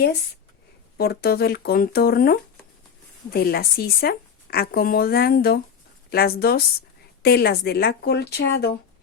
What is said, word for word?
por todo el contorno de la sisa, acomodando las dos telas del acolchado